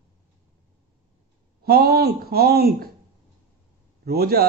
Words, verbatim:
honk honk. Roja